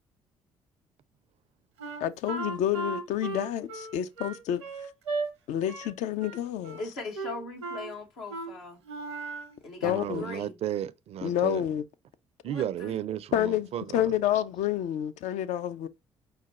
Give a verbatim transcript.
I told you go to the three dots. It's supposed to let you turn it off. It say show replay on profile. And it got no, green. Not that. Not no. That. You gotta end this turn it, turn it off green. Turn it off green.